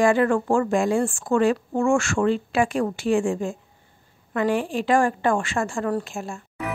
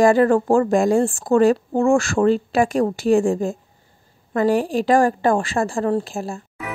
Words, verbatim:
চেয়ারের ওপর ব্যালেন্স করে পুরো শরীরটাকে উঠিয়ে দেবে। মানে এটাও একটা অসাধারণ খেলা।